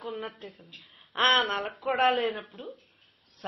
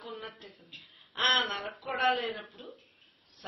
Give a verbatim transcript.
ఉన్నట్టే కదా. ఆ నలకు కూడా లేనప్పుడు